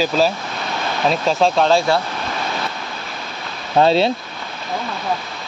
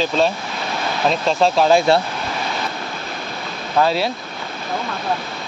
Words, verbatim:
टेपलाय आणि कसा काढायचा हा आर्यन